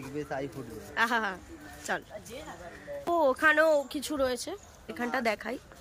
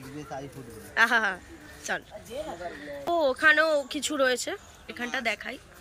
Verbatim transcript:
চল ও ওখানেও কিছু রয়েছে, এখানটা দেখাই।